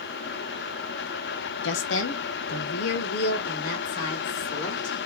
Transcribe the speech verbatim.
Just then, the rear wheel on that side slipped